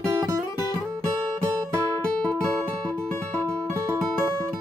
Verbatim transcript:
(no speech)